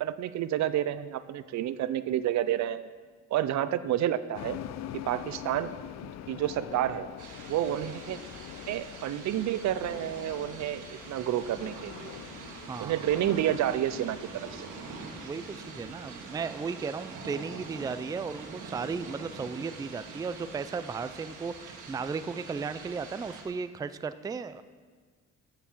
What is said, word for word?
पनपने के लिए जगह दे रहे हैं, आप उन्हें ट्रेनिंग करने के लिए जगह दे रहे हैं। और जहाँ तक मुझे लगता है कि पाकिस्तान की जो सरकार है वो उन्हें फंडिंग भी कर रहे हैं उन्हें इतना ग्रो करने के लिए, हाँ उन्हें ट्रेनिंग दिया जा रही है सेना की तरफ से। वही तो चीज़ है ना, मैं वही कह रहा हूँ, ट्रेनिंग भी दी जा रही है और उनको सारी मतलब सहूलियत दी जाती है, और जो पैसा बाहर से इनको नागरिकों के कल्याण के लिए आता है ना उसको ये खर्च करते हैं